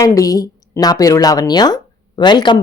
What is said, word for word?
అండి, నా పేరు లావణ్య. వెల్కమ్